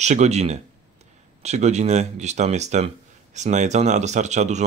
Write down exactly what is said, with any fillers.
trzy godziny. trzy godziny gdzieś tam jestem, jestem najedzony, a dostarcza dużo